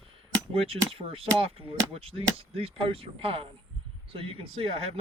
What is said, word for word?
which is for softwood, which these, these posts are pine. So you can see I have